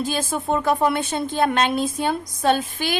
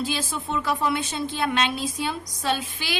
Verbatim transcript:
G S O four का formation किया, magnesium sulphate